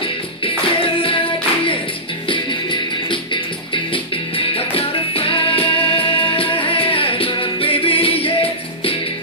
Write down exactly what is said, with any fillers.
(no speech)